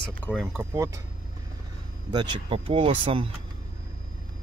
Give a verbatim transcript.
Откроем капот. Датчик по полосам.